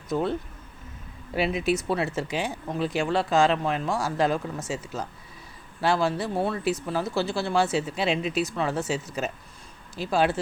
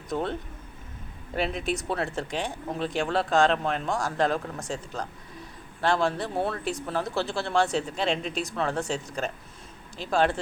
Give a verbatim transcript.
தூள் ரெண்டு டீஸ்பூன் எடுத்திருக்கேன். உங்களுக்கு எவ்வளோ காரம் வேணுமோ அந்த அளவுக்கு நம்ம சேர்த்துக்கலாம். நான் வந்து மூணு டீஸ்பூன் வந்து கொஞ்சம் கொஞ்சமாக சேர்த்துருக்கேன், ரெண்டு டீஸ்பூனோட தான் சேர்த்துருக்கிறேன். இப்போ அடுத்து